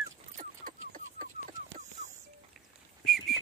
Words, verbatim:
(no speech)